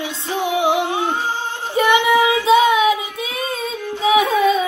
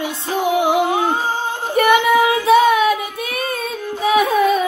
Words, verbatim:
Gönül derdinde